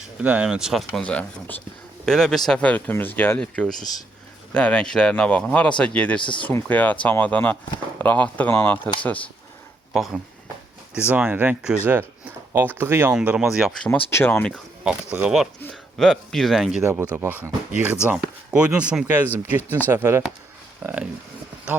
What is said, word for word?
Bir dənə hemen çıxartmanız zəhmətimiz. Belə bir səfər ütümüz gəlib, görürsünüz. Bir dənə rənglərinə baxın. Harasa gedirsiniz, sumkaya, çamadana rahatlıqla atırsınız. Baxın, dizayn, rəng gözəl. Altlığı yandırmaz, yapışdırmaz keramik altlığı var. Və bir rəngi də budur, baxın, yığcam. Qoydun sumkaya əzizim, getdin səfərə.